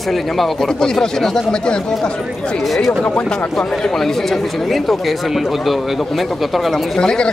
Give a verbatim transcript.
Se les llamaba correspondiente. ¿Qué tipo de infracciones están cometiendo en todo caso? Sí, ellos no cuentan actualmente con la licencia de funcionamiento, que es el, el documento que otorga la municipalidad.